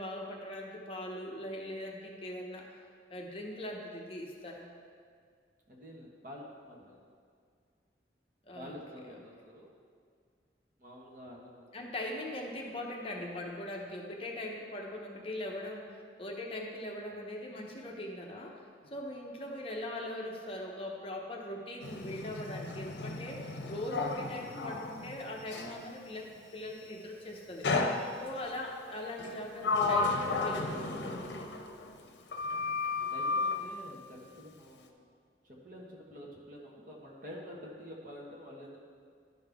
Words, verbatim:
పట్టడానికి పాలు లేదంటే ఇంకేదన్నా డ్రింక్ లాంటిది ఇస్తారా? అదే పాలు మామూలుగా. అండ్ టైమింగ్ ఎంత ఇంపార్టెంట్ అండి పడుకోవడానికి. ఒకటే టైంకి పడుకొని ఒకటి లేవడం, ఒకటే టైంకి లేవడం అనేది మంచి రొటీన్ కదా. సో మీ ఇంట్లో మీరు ఎలా అలవరిస్తారు ఒక ప్రాపర్ రొటీన్ బిల్డ్ అవ్వడానికి? ఎందుకంటే రోజు ఒకటి టైంకి పడుకుంటే ఆ టైం మాత్రం పిల్ల పిల్లలకి నిద్ర వచ్చేస్తుంది. సో అలా అలాంటి చెప్పలేము చెప్పలేదు చెప్పలేదు మన టైంలో చెప్పాలంటే వాళ్ళు